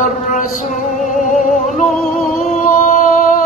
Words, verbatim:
الرسول